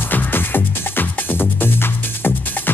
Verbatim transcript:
(no speech)